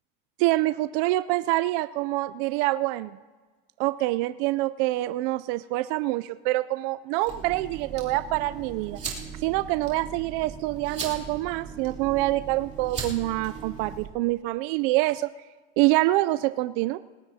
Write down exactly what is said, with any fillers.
Sí, en mi futuro yo pensaría como diría, bueno, okey, yo entiendo que uno se esfuerza mucho, pero como no un break de que que voy a parar mi vida, sino que no voy a seguir estudiando algo más, sino que me voy a dedicar un poco como a compartir con mi familia y eso, y ya luego se continúa.